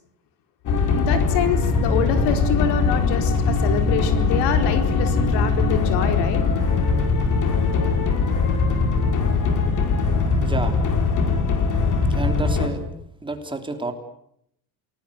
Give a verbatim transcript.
In that sense, the older festival are not just a celebration, they are life lesson wrapped in the joy, right? Yeah, and that's a that's such a thought